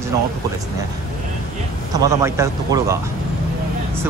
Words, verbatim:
のとこですね。たまたま行ったところがす